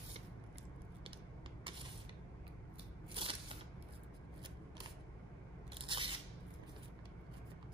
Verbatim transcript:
(no speech)